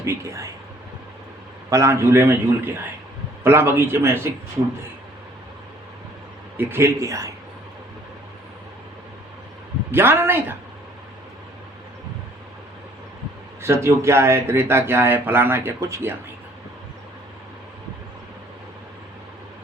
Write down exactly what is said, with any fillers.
P के आए, फलां झूले में झूल के आए, फलां बगीचे में ऐसे फूल थे, ये खेल के आए। ज्ञान नहीं था। सतयुग क्या है, त्रेता क्या है, फलाना क्या, कुछ ज्ञान नहीं था।